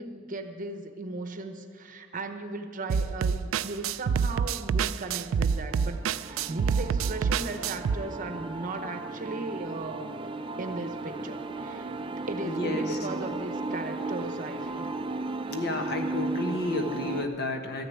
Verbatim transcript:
get these emotions, and you will try uh, you will somehow will connect with that. But these expressionless actors are not actually uh, in this picture. It is only Yes. because of these characters, I feel. Yeah, I totally agree with that. And